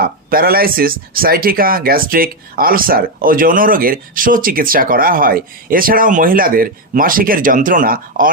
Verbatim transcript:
Paralysis, sciatica, gastric, ulcer ও যৌন রোগের সুচিকিৎসা করা হয়। এছাড়াও মহিলাদের মাসিকের যন্ত্রণা